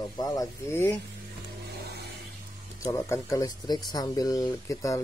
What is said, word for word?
Coba lagi colokkan ke listrik sambil kita